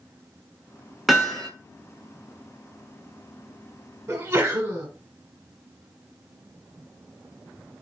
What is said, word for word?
(no speech)